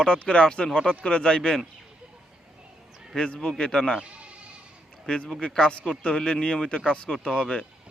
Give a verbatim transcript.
হঠাৎ করে আসছেন, হঠাৎ করে যাইবেন। ফেসবুক এটা না। ফেসবুকে কাজ করতে হলে নিয়মিত কাজ করতে হবে।